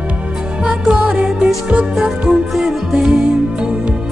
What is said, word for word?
A glória é desfrutar com ter o tempo